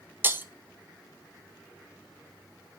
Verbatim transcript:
(no speech)